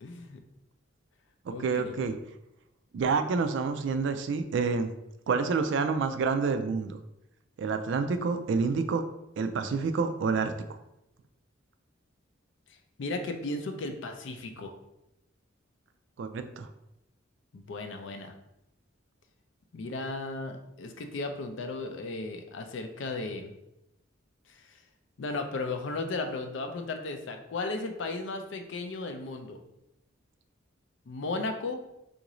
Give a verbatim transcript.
Ok, ok. Ya que nos estamos yendo así, eh, ¿cuál es el océano más grande del mundo? ¿El Atlántico, el Índico, el Pacífico o el Ártico? Mira que pienso que el Pacífico. Correcto. Buena, buena. Mira, es que te iba a preguntar eh, acerca de... No, no, pero mejor no te la pregunto. Voy a preguntarte esta. ¿Cuál es el país más pequeño del mundo? ¿Mónaco?